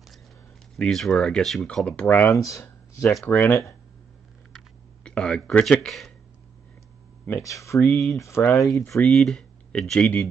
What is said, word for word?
These were, I guess you would call the bronze Zech granite. Uh, Grichuk, Max Fried, Fried, Fried, and J D